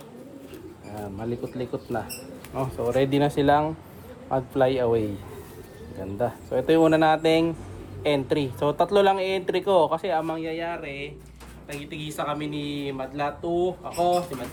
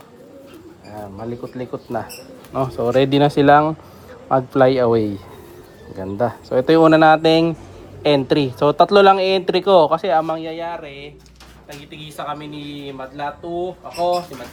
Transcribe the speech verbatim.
Ayan, malikot-likot na. No? So ready na silang mag-fly away. Ganda. So ito yung una nating entry. So tatlo lang i-entry ko kasi ang mangyayari, tagi-tigisa kami ni Madla two, ako, si Madla